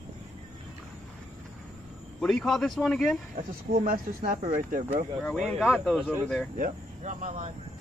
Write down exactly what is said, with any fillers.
What do you call this one again? That's a Schoolmaster snapper right there, bro. Bro, we ain't got those over there. Yep. You're on my line.